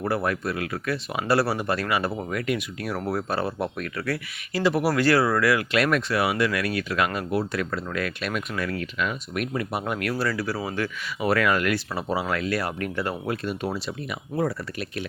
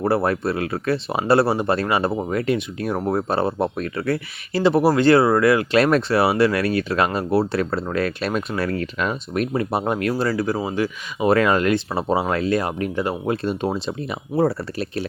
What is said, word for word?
கூட வாய்ப்புகள் இருக்குது. ஸோ அந்தளவுக்கு வந்து பார்த்திங்கன்னா அந்த பக்கம் வேட்டையின் ஷூட்டிங் ரொம்பவே பரபரப்பாக போயிட்டுருக்கு. இந்த பக்கம் விஜயோடைய கிளைமேக்ஸ் வந்து நெருங்கிட்டு இருக்காங்க. கோட் திரைப்படத்தினுடைய கிளைமேக்ஸும் நெருங்கிட்டு இருக்காங்க. ஸோ வெயிட் பண்ணி பார்க்கலாம் இவங்க ரெண்டு பேரும் வந்து ஒரே நாள் ரிலீஸ் பண்ண போகிறாங்களா இல்லையா அப்படின்றத உங்களுக்கு எதுவும் தோணுச்சு அப்படின்னா உங்களோட கருத்துக்களை கீழே